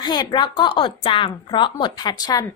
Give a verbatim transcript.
เหตุรักก็อดจางเพราะหมดแพชชั่น